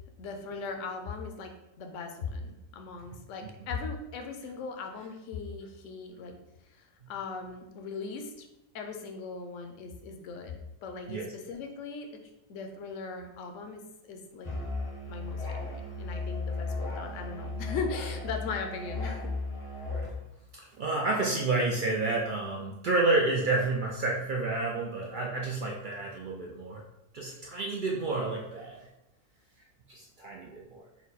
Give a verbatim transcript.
the Thriller album is like the best one amongst like every every single album he he like um released. Every single one is is good, but like yes. specifically the, the Thriller album is is like my most favorite, and I think the festival done. I don't know. That's my opinion. Uh, I can see why you say that. Um, Thriller is definitely my second favorite album, but I, I just like Bad a little bit more. Just a tiny bit more. I like Bad. Just a tiny bit more.